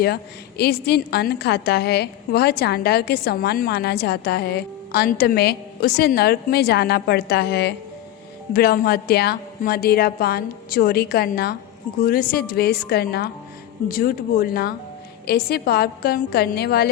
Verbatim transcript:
इस दिन अन्न खाता है वह चांडाल के समान माना जाता है। अंत में उसे नरक में जाना पड़ता है। ब्रह्महत्या, मदिरापान, चोरी करना, गुरु से द्वेष करना, झूठ बोलना, ऐसे पाप कर्म करने वाले